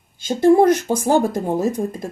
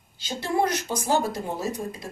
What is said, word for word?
що ти можеш послабити молитву під